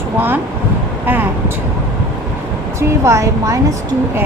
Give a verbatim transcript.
one and three y minus two x